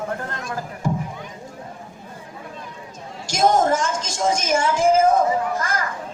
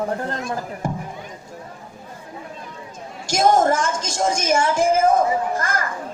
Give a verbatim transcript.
क्यों राजकिशोर जी यहाँ ठहरे हो? हाँ